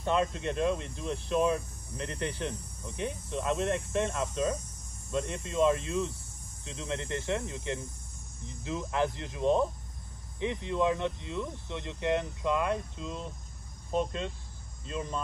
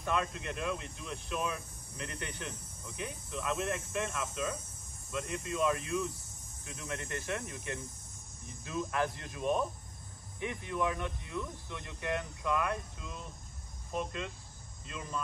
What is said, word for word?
start together, we do a short meditation. Okay, so I will explain after, but if you are used to do meditation, you can do as usual. If you are not used, so you can try to focus your mind